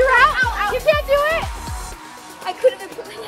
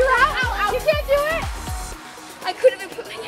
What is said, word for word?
You're out. Ow, ow. You can't do it. I couldn't have put my